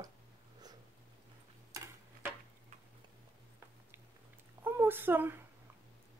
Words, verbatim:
almost some